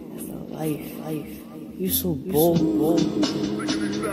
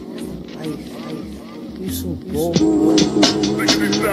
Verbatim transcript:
Life, life. You so bold.